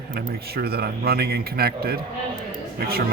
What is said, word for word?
And I make sure that I'm running and connected. Make sure